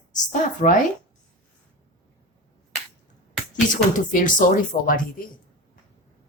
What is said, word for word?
stuff, right? He's going to feel sorry for what he did.